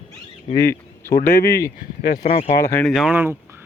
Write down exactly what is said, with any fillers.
ਵੀ ਤੁਹਾਡੇ ਵੀ ਇਸ ਤਰ੍ਹਾਂ ਫਲ ਹੈ ਨਹੀਂ ਜਾਂ ਉਹਨਾਂ ਨੂੰ